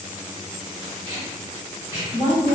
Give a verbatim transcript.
One